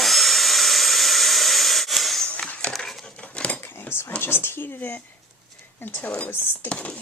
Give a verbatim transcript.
Okay, so I just heated it until it was sticky.